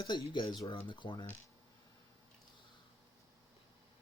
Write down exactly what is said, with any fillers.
I thought you guys were on the corner.